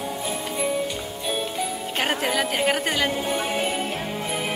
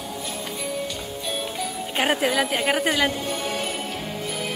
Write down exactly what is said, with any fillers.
Agárrate adelante, agárrate adelante.